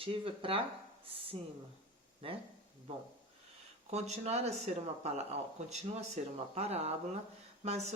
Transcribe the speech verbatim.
ativa para cima, né? Bom, continuar a ser uma, continua a ser uma parábola, mas